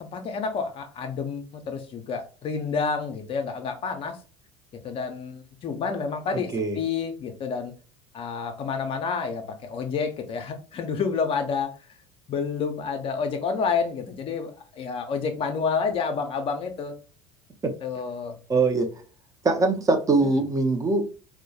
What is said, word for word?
tempatnya enak kok, adem, terus juga rindang gitu ya, nggak nggak panas gitu. Dan cuman memang tadi okay. sepi gitu, dan uh, kemana-mana ya pakai ojek gitu ya. Kan dulu belum ada belum ada ojek online gitu, jadi ya ojek manual aja abang-abang itu gitu. Oh iya, Kak, kan satu minggu